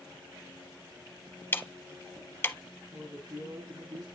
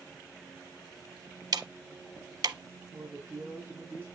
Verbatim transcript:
Oh, the fear of the beast.